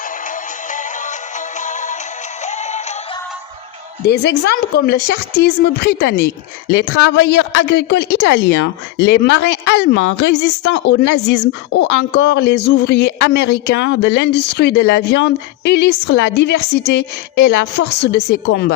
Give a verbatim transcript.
Des exemples comme le chartisme britannique, les travailleurs agricoles italiens, les marins allemands résistant au nazisme ou encore les ouvriers américains de l'industrie de la viande illustrent la diversité et la force de ces combats.